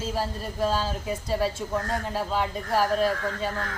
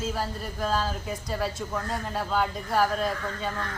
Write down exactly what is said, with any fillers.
வந்திருக்கிறதான ஒரு கெஸ்ட்டை வச்சு கொண்டு எங்கள்ட பாட்டுக்கு அவரை கொஞ்சமும்